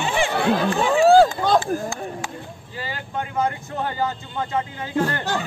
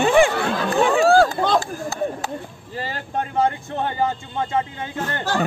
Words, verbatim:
ये एक पारिवारिक शो है, यहाँ चुम्मा चाटी नहीं करे।